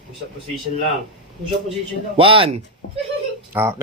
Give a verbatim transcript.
Push up position lang. Push up position lang. One. Okay.